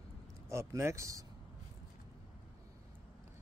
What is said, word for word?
Up next,